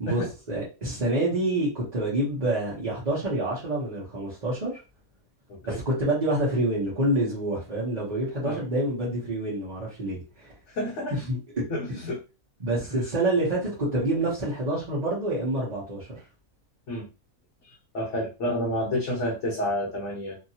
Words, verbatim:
بص السنة دي كنت بجيب يا حداشر يا عشرة من ال خمستاشر، بس اوكي. كنت بدي واحدة فري وين كل أسبوع، فاهم؟ لو بجيب حداشر اه دايما بدي فري وين، معرفش ليه. بس السنة اللي فاتت كنت بجيب نفس ال حداشر برضه يا إما اربعتاشر. امم طب حلو. لا انا ما عدتش مثلا تسعة تمانية